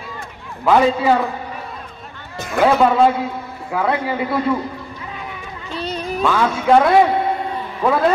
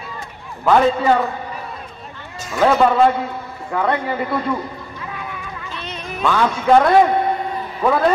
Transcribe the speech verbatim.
Kembali Tiar, melebar lagi, Gareng yang dituju, masih Gareng, bola